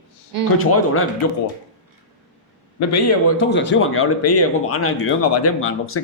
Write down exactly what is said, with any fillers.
佢坐喺度咧唔喐嘅喎。你俾嘢喎，通常小朋友你俾嘢佢玩下樣啊，或者五顏六色